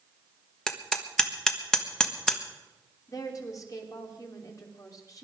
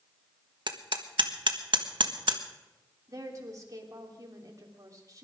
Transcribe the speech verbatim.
There to escape all human intercourse, she